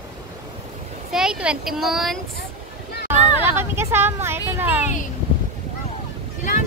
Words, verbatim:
Say, twenty months. Uh, wala kami kasama. Ito lang.